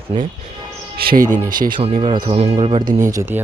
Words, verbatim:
সেই দিনে সেই শনিবার অথবা মঙ্গলবার দিনে যদি